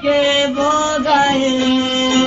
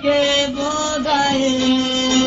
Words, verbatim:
के बोगाए